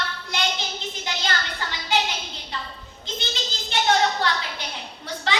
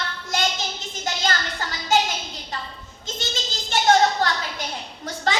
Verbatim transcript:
लेकिन किसी दरिया में समंदर नहीं गिरता। किसी भी चीज के दो रुख हुआ करते हैं, मुस्बत